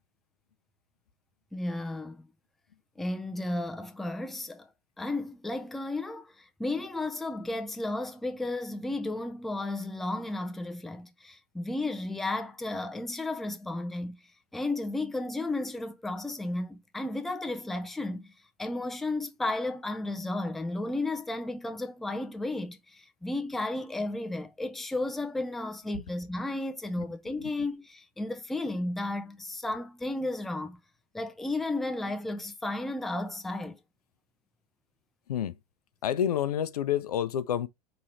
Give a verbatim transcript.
Yeah. And uh, of course, and like, uh, you know, meaning also gets lost because we don't pause long enough to reflect. We react uh, instead of responding, and we consume instead of processing. And, and without the reflection, emotions pile up unresolved, and loneliness then becomes a quiet weight we carry everywhere. It shows up in our sleepless nights, in overthinking, in the feeling that something is wrong, like even when life looks fine on the outside. Hmm. I think loneliness today also come